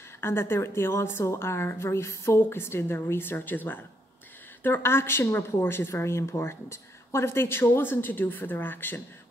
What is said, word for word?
and that they also are very focused in their research as well. Their action report is very important. What have they chosen to do for their action?